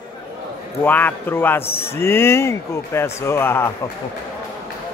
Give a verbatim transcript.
quatro a cinco, pessoal.